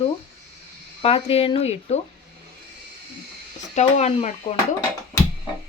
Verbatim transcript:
ಪಾತ್ರೆಯನ್ನು ಇಟ್ಟು stove on ಮಾಡಿಕೊಂಡು